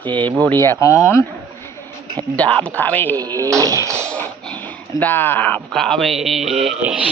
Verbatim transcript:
যে বুড়ি এখন ডাব খাবে, ডাব খাবে।